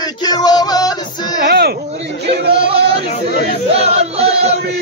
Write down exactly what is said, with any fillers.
ki vavarisi, ki vavarisi, Allah ya